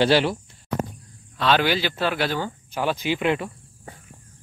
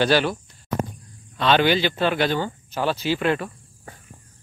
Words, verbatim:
గజాలు ఆరు వేలు చెప్తున్నారు గజము, చాలా చీప్ రేటు.